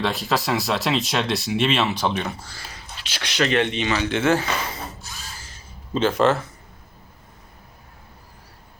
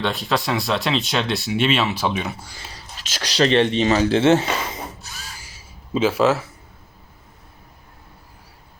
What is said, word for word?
Bir dakika, sen zaten içeridesin diye bir yanıt alıyorum. Çıkışa geldiğim halde de bu defa